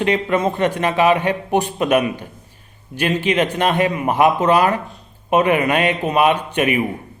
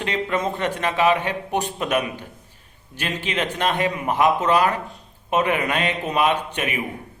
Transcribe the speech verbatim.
दूसरे प्रमुख रचनाकार है पुष्पदंत, जिनकी रचना है महापुराण और ऋणय कुमार चरिऊ।